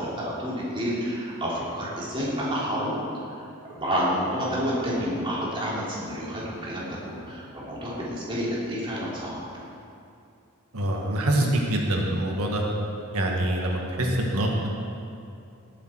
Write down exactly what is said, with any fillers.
أبقى طول الليل أفكّر إزاي بقى أعوّض مع الموضوع دوّة تاني يوم، أقعد أعمل سيناريوهات والكلام ده كلّه، فالموضوع بالنسبة لي قد إيه فعلًا صعب. آه، أنا حاسس بيك جدًا في الموضوع ده، يعني لمّا بتحس بنقد